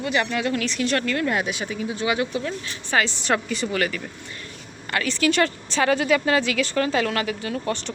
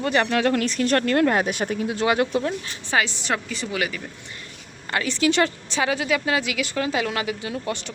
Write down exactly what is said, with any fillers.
যে আপনারা যখন স্ক্রিনশট নেবেন ভাইয়াদের সাথে কিন্তু যোগাযোগ করবেন, সাইজ সব কিছু বলে দিবে। আর স্ক্রিনশট ছাড়া যদি আপনারা জিজ্ঞেস করেন তাহলে ওনাদের জন্য কষ্ট